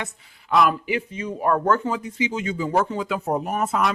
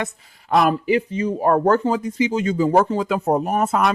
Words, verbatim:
Um, if you are working with these people, you've been working with them for a long time,